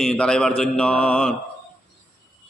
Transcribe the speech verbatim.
দাঁড়াইবার জন্য।